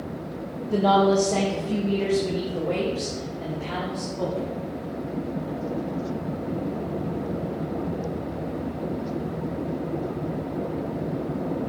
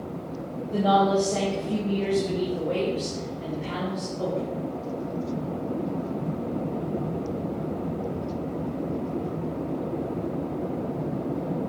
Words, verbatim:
The Nautilus sank a few meters beneath the waves, and the panels opened.